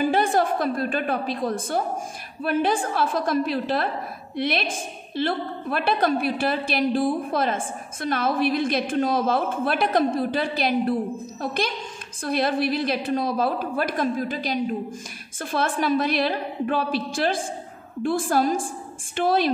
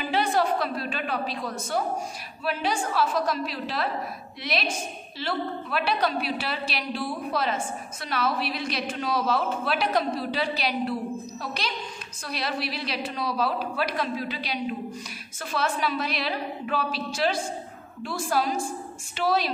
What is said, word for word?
Wonders of computer topic also. Wonders of a computer. Let's look what a computer can do for us. So now we will get to know about what a computer can do. Okay. So here we will get to know about what computer can do. So first number here, draw pictures, do sums, store